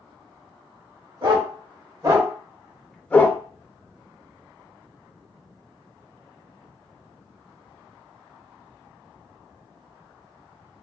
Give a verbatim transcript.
(no speech)